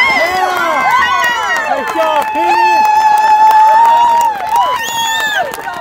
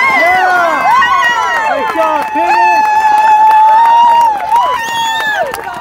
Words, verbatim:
Yeah! Nice job, Pete!